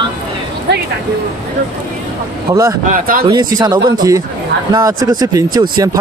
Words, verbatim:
好了，由于时长的问题，那这个视频就先拍。